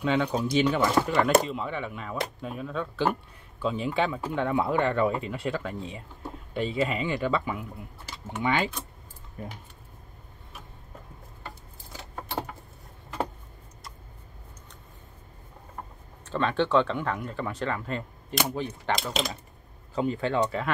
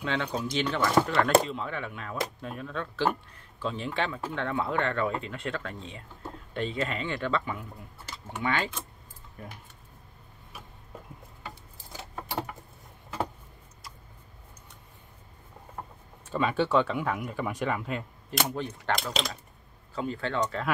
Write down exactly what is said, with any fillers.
Này nó còn zin các bạn, tức là nó chưa mở ra lần nào á nên nó rất là cứng. Còn những cái mà chúng ta đã mở ra rồi thì nó sẽ rất là nhẹ. Tại vì cái hãng người ta bắt bằng bằng, bằng máy. Yeah. Các bạn cứ coi cẩn thận thì các bạn sẽ làm theo chứ không có gì phức tạp đâu các bạn, không gì phải lo cả ha.